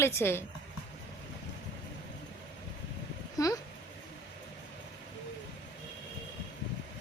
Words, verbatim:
বলেছে হুম